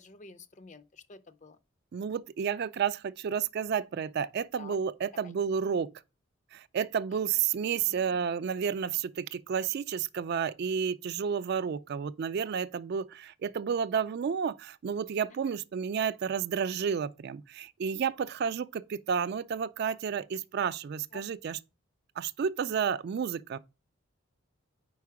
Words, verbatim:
живые инструменты. Что это было? Ну вот я как раз хочу рассказать про это. Это Так, был это давайте. был рок. Это был смесь, Мгм. э, наверно, всё-таки классического и тяжелого рока. Вот, наверно, это был это было давно, но вот я помню, Мгм. что меня это раздражило прям. И я подхожу к капитану этого катера и спрашиваю: Так. "Скажите, а ш а что это за музыка?"